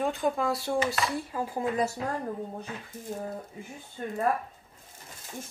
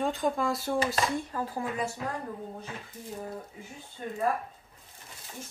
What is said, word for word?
D'autres pinceaux aussi en promo de la semaine, mais bon, moi j'ai pris euh, juste ceux-là.